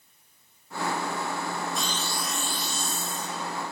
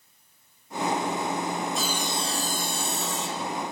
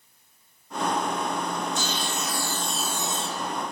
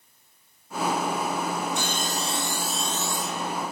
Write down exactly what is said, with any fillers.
(no speech)